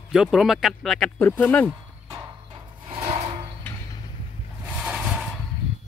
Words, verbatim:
vô pro mà cắt là cắt bự hơn nâng